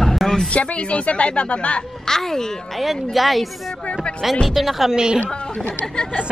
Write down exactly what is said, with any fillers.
Siyempre, isa-isa tayo bababa. Ay, ayan guys. Nandito na kami.